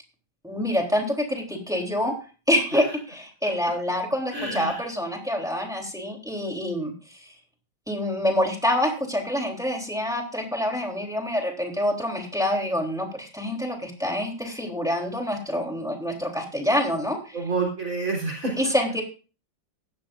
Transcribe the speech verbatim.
Mira, tanto que critiqué yo el hablar cuando escuchaba personas que hablaban así y, y, y me molestaba escuchar que la gente decía tres palabras en un idioma y de repente otro mezclado y digo, no, pero esta gente lo que está es desfigurando nuestro, nue- nuestro castellano, ¿no? ¿Cómo crees? Y sentir